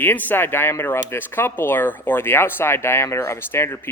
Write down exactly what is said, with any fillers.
The inside diameter of this coupler, or the outside diameter of a standard P